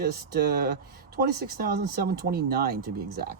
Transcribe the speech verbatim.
Just uh, twenty-six thousand seven hundred twenty-nine to be exact.